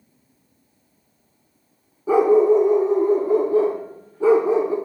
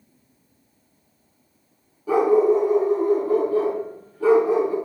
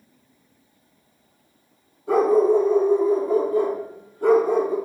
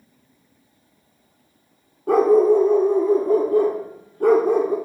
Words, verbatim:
(no speech)